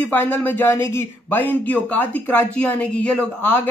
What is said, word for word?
Final में जाने की, भाई इनकी औकात ही कराची आने की। ये लोग आ गए।